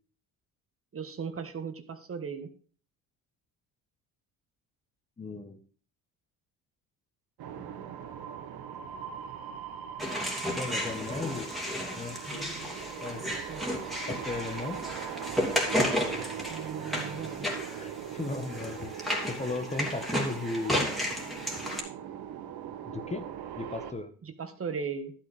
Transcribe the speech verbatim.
Eu sou um cachorro de pastoreio. Hum. Você falou que é um cachorro de... De quê? De pastor? De pastoreio.